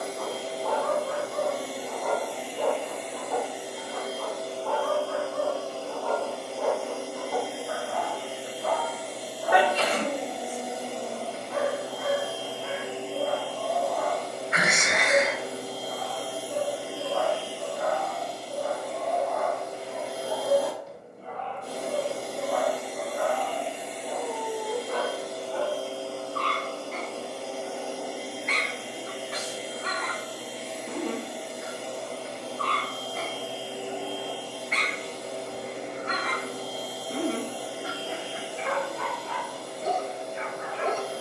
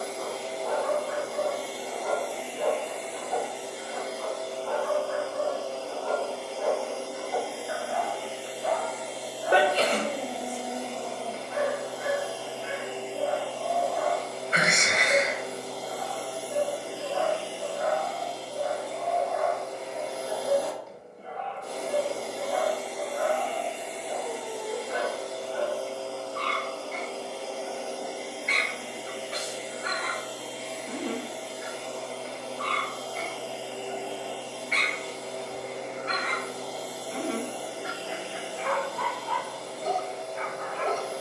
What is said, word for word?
(no speech)